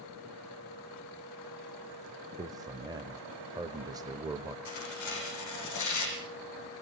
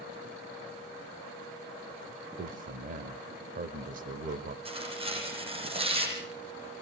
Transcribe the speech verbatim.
If the man hardened as they were by